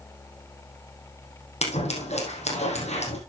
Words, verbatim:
(no speech)